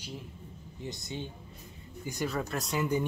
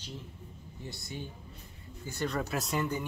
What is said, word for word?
You see, this is represent the